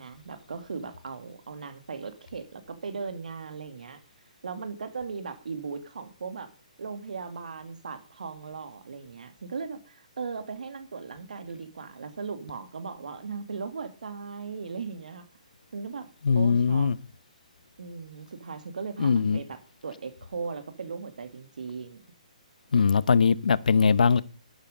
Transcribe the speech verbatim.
นะแบบก็คือแบบเอาเอานางใส่รถเข็นแล้วก็ไปเดินงานอะไรอย่างเงี้ยแล้วมันก็จะมีแบบอีบูธของพวกแบบโรงพยาบาลสัตว์ทองหล่ออะไรอย่างเงี้ยฉันก็เลยแบบเออเอาไปให้นางตรวจร่างกายดูดีกว่าแล้วสรุปหมอก็บอกว่านางเป็นโรคหัวใจอะไรอย่างเงี้ยฉันก็แบบอืโอ้ช็อกมอืมสุดท้ายฉันก็เลยอืพามนางไปแบบตรวจเอ็กโคแล้วก็เป็นโรคหัวใจจริงอืมแล้วตอนนี้แบบเป็นไงบ้าง